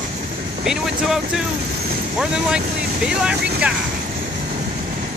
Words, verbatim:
Meet it with two oh two, more than likely, Villa Rica.